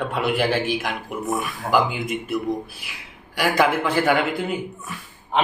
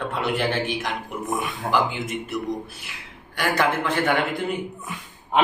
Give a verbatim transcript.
ভালো জায়গায় গিয়ে গান করবো বা মিউজিক দেবো, হ্যাঁ তাদের পাশে দাঁড়াবে তুমি?